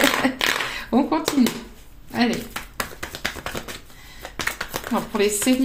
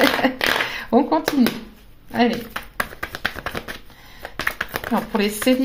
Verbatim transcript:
On continue. Allez. Alors, pour les séries